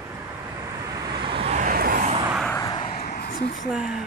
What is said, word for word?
Some flowers.